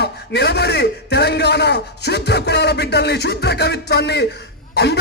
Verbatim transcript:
నిలబడి తెలంగాణ శూద్ర కులాల బిడ్డల్ని శూద్ర కవిత్వాన్ని